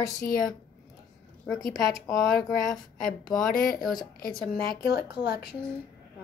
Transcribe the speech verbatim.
Garcia rookie patch autograph. I bought it. It was it's Immaculate Collection.